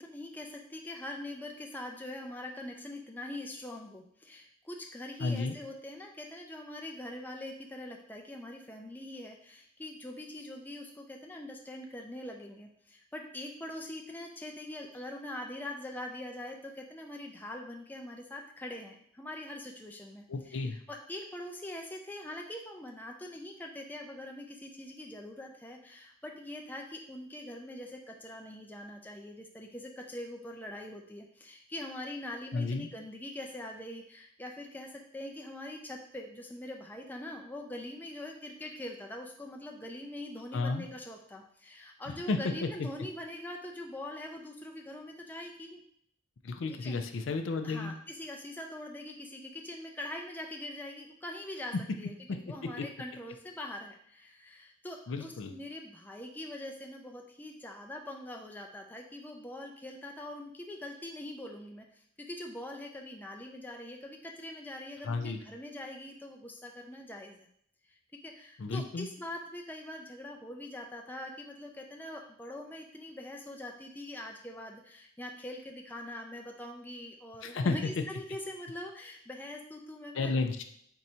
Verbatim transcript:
तो नहीं कह सकती कि हर नेबर के साथ जो है हमारा कनेक्शन इतना ही स्ट्रांग हो। कुछ घर हाँ ही जी। ऐसे होते हैं ना, कहते हैं ना, जो हमारे घर वाले की तरह लगता है कि हमारी फैमिली ही है, कि जो भी चीज़ होगी उसको कहते हैं ना अंडरस्टैंड करने लगेंगे। बट एक पड़ोसी इतने अच्छे थे कि अगर उन्हें आधी रात जगा दिया जाए तो कहते हैं ना हमारी ढाल बन के हमारे साथ खड़े हैं, हमारी हर सिचुएशन में। ओके। और एक पड़ोसी ऐसे थे, हालाँकि वो मना तो नहीं करते थे अब अगर हमें किसी चीज़ की ज़रूरत है, बट ये था कि उनके घर में जैसे कचरा नहीं जाना चाहिए, जिस तरीके से कचरे के ऊपर लड़ाई होती है, कि हमारी नाली हाँ में जी। इतनी गंदगी कैसे आ गई, या फिर कह सकते हैं कि हमारी छत पे जो स मेरे भाई था ना, वो गली में जो है क्रिकेट खेलता था, उसको मतलब गली में ही धोनी बनने हाँ। का शौक था। और जो गली में धोनी बनेगा तो जो बॉल है वो दूसरों के घरों में तो जाएगी नहीं, बिल्कुल, ठीक किसी है? का शीशा भी तोड़ देगी। हाँ, किसी का शीशा तोड़ देगी, किसी के किचन में कढ़ाई में जाके गिर जाएगी, वो कहीं भी जा सकती है क्योंकि वो हमारे कंट्रोल से बाहर है। तो उस बिल्कुल। मेरे भाई की वजह से ना बहुत ही ज़्यादा पंगा हो जाता था कि वो बॉल खेलता था, और उनकी भी गलती नहीं बोलूँगी मैं, क्योंकि जो बॉल है कभी नाली में जा रही है, कभी कचरे में जा रही है, अगर हाँ उनके जी, घर में जाएगी तो वो गुस्सा करना जायज़ है। ठीक है? तो बिल्कुल। इस बात पे कई बार झगड़ा हो भी जाता था कि मतलब कहते हैं ना बड़ों में इतनी बहस हो जाती थी कि आज के बाद यहाँ खेल के दिखाना, मैं बताऊँगी, और इस तरीके से मतलब बहस तू-तू मैं-मैं। चैलेंज।